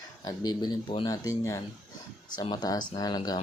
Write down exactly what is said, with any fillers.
At bibilin po natin yan sa mataas na halaga